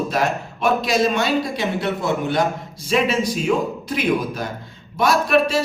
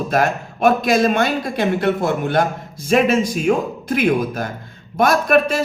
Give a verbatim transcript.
होता है और कैलेमाइन का chemical formula Z N C O three होता है। बात करते हैं